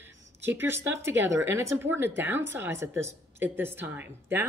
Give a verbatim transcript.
Keep your stuff together. And it's important to downsize at this, at this time. Down